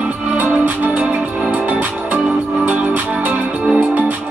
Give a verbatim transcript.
(no speech)